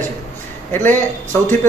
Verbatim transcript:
છે। એટલે સૌથી